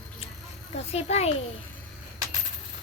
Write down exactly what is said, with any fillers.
Lo sais pas et...